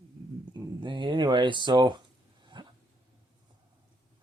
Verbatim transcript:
anyway, so